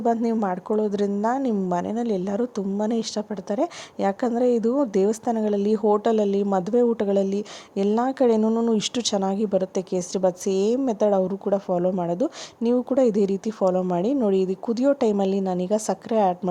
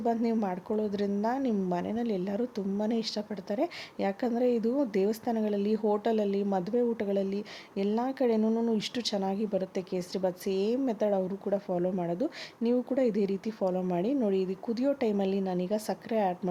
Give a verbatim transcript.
ಬಂದು ನೀವು ಮಾಡ್ಕೊಳ್ಳೋದ್ರಿಂದ ನಿಮ್ಮ ಮನೆಯಲ್ಲಿ ಎಲ್ಲರೂ ತುಂಬಾ ಇಷ್ಟಪಡ್ತಾರೆ. ಯಾಕಂದರೆ ಇದು ದೇವಸ್ಥಾನಗಳಲ್ಲಿ, ಹೋಟೆಲಲ್ಲಿ, ಮದುವೆ ಊಟಗಳಲ್ಲಿ ಎಲ್ಲ ಕಡೆನೂ ಇಷ್ಟು ಚೆನ್ನಾಗಿ ಬರುತ್ತೆ ಕೇಸರಿಬಾತ್. ಸೇಮ್ ಮೆಥಡ್ ಅವರು ಕೂಡ ಫಾಲೋ ಮಾಡೋದು. ನೀವು ಕೂಡ ಇದೇ ರೀತಿ ಫಾಲೋ ಮಾಡಿ ನೋಡಿ. ಇದು ಕುದಿಯೋ ಟೈಮಲ್ಲಿ ನಾನೀಗ ಸಕ್ಕರೆ ಆ್ಯಡ್